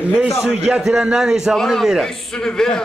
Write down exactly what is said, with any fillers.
beş yüz getirenlerin hesabını verin. beş yüzünü verin.